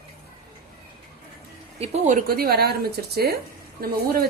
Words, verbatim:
இப்போ ஒரு கொதி வர ஆரம்பிச்சிருச்சு. நம்ம ஊற